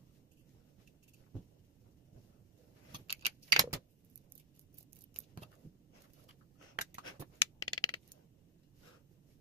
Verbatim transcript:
(no speech)